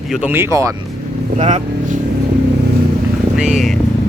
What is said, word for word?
อยู่ตรงนี้ก่อนนะครับนี่